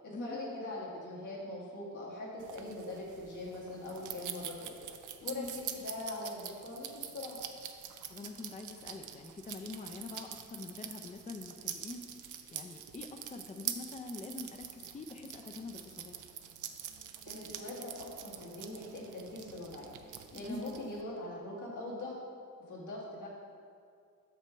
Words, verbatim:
اتفرجي كده على فيديوهات موثوقة أو حتى اسألي مدرب في الجيم مثلا أول كام مرة وركزي ده على الدكتور بسرعة. أنا كنت عايزة أسألك يعني في تمارين معينة بقى أكتر من غيرها بالنسبة للمبتدئين؟ يعني إيه أكتر تمرين مثلا لازم أركز فيه بحيث أتجنب الإصابات؟ الإصابات أكتر تمرين يحتاج تركيز في الوضعية، لأنه ممكن يضغط على الركب أو الضغط، وفي الضغط بقى